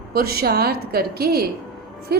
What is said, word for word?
पुरुषार्थ करके फिर